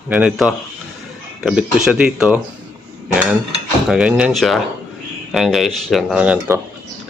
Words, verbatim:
Ganito. Kabit ko siya dito. Yan. Ganyan siya. Ayan guys. Yan. Ganito.